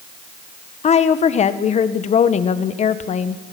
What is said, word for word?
High overhead, we heard the droning of an airplane.